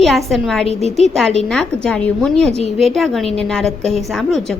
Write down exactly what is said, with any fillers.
આસન વાળી દીધી તાલી નાક જાળ્યું મુન્યજી વેઢા ગણીને નારદ કહે સાંભળો જગત